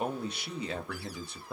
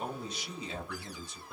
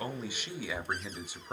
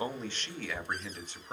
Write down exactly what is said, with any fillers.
Only she apprehended surprise.